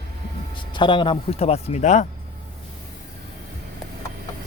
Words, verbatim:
차량을 한번 훑어봤습니다.